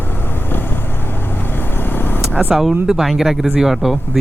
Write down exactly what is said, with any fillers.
ആ സൗണ്ട് ഭയങ്കര അഗ്രസീവ് ആട്ടോ.